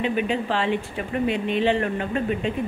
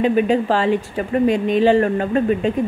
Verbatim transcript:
బిడ్డకు పాలు ఇచ్చేటప్పుడు మీరు నీళ్ళల్లో ఉన్నప్పుడు బిడ్డకి